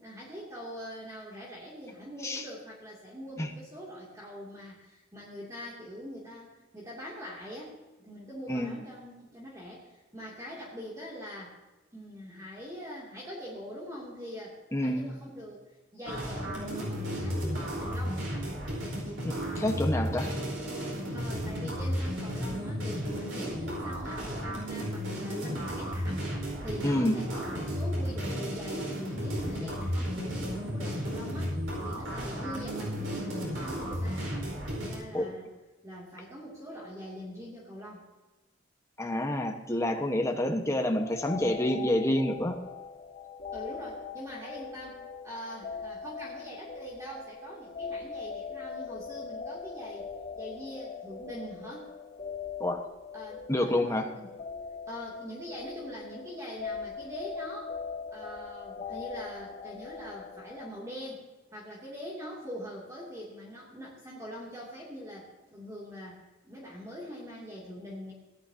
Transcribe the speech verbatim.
Mình hãy thấy cầu, ờ, nào rẻ rẻ thì hãy mua cũng được, hoặc là sẽ mua một cái số loại cầu mà mà người ta, kiểu, người ta người ta bán lại á, thì mình cứ mua cái đó Ừm. cho cho nó rẻ. Mà cái đặc biệt á là, ừm, Hải, ơ, Hải có chạy bộ, đúng hông? Thì, ờ, à, nhưng mà Ừm. không được, giày chạy bộ thì nó bị cong. Ừm, khác chỗ nào ta? Ờ, tại vì trên sân cầu lông á thì mình biết sau này người ta mặc, ờ, sân bãi thảm thì nó sẽ Ừm. có một số quy định về giày, và mình biết là giày thể thao của cầu lông á, thì nó sẽ đưa giày banh riêng biệt cho người ta, thành ra Ủa? là là phải có một số loại giày dành riêng cho cầu lông. À, là có nghĩa là tới đó chơi là mình phải sắm giày riêng giày riêng nữa. Ừ, đúng rồi, nhưng mà hãy yên tâm, ờ, ờ, không cần phải giày đắt tiền đâu, sẽ có những cái hãng giày thể thao như hồi xưa mình có cái giày giày Gia Thượng Đình hả? Ủa? Ờ, Được ờ, luôn hả? ừm, ờ, những cái giày nói chung là những cái giày nào mà cái đế nó, ờ, hình như là Trà nhớ là phải là màu đen, hoặc là cái đế nó phù hợp với việc mà nó nó sân cầu lông cho phép, như là thường thường là mấy bạn mới hay mang giày Thượng Đình